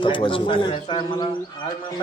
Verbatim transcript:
तत्वाची होती.